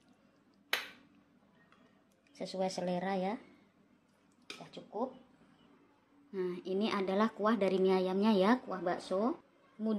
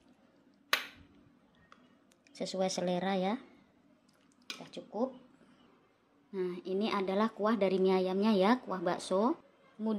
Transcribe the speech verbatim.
sesuai selera ya. Sudah cukup. Nah, ini adalah kuah dari mie ayamnya ya, kuah bakso. Kemudian